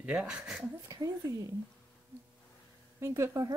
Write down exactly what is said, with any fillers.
Yeah. Oh, that's crazy. I mean, good for her.